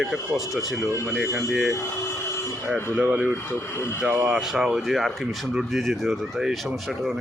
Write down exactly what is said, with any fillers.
একটা কষ্ট ছিল, মানে এখান দিয়ে ধুলাবালি উঠতো, যাওয়া আসা ওই যে আর কি মিশন রোড দিয়ে যেতে হতো, তাই এই সমস্যাটা অনেক